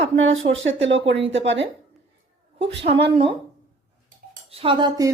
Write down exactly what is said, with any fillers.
আপনারা সর্ষের তেলও করে নিতে পারেন। খুব সামান্য সাদা তেল